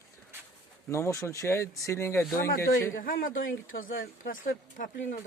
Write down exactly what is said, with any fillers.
Nomos on çay, silinga doinga çay. Hama doinga toza, pastor paplino